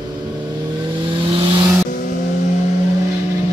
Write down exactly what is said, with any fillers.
(no speech)